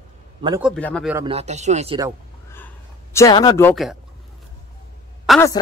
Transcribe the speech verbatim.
Maleko bilama be yoro mina attention e sedaw che anga do ke anga